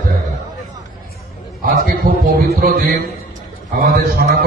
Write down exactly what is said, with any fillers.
আজকে খুব পবিত্র দিন আমাদের সনাতন